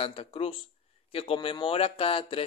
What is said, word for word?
Santa Cruz, que conmemora cada tres